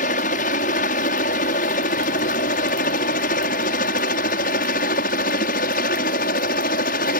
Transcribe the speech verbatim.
(no speech)